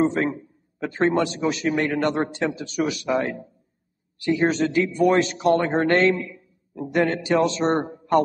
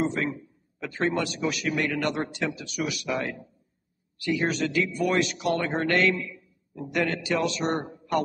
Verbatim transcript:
improving, but three months ago she made another attempt at suicide. She hears a deep voice calling her name, and then it tells her how